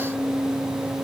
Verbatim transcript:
(no speech)